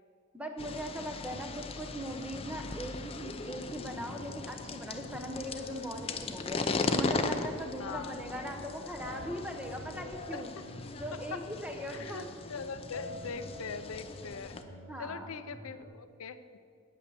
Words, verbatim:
But मुझे ऐसा लगता है ना कुछ कुछ मूवीज़ ना एक ही एक ही बनाओ लेकिन अच्छी बनाओ। जैसे सनम तेरी कसम बहुत अच्छी मूवी है, मुझे लगता है तो दूसरा हाँ बनेगा ना तो वो खराब ही बनेगा, पता नहीं क्यों। तो एक ही सही है उसका। चलो दे- देखते हैं देखते हैं। चलो हाँ ठीक है फिर, ओके।